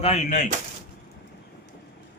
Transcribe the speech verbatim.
કાંઈ નહીં.